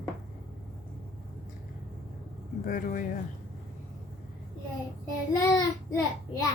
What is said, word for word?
Беру я.